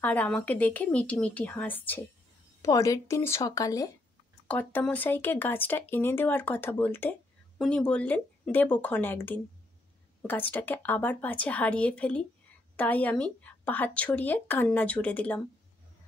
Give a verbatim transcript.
আর আমাকে দেখে মিটি মিটি হাসছে। পরের দিন সকালে কর্তামশাইকে গাছটা এনে দেওয়ার কথা বলতে উনি বললেন, দেবক্ষণ একদিন। গাছটাকে আবার পাছে হারিয়ে ফেলি, তাই আমি পাহাড় ছড়িয়ে কান্না জুড়ে দিলাম।